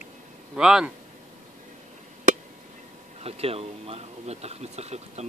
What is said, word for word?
run! חכה, הוא בטח משחק אותם